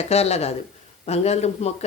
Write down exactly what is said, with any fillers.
ఎకరాల్లో కాదు, బంగాళదుంప మొక్క